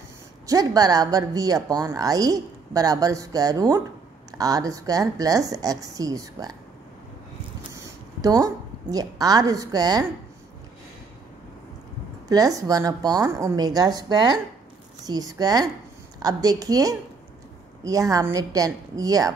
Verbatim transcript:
Z बराबर we upon I बराबर square root are square plus x C square. तो ये are square plus one upon omega square C square. अब देखिए यह हमने टेन ये